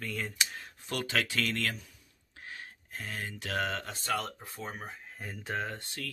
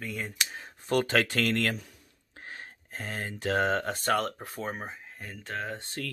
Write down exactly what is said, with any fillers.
being full titanium and uh, a solid performer. And uh, see